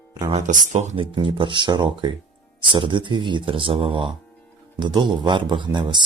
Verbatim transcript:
Реве стогне Дніпр широкий, сердитий вітер завива, додолу верби гне високі.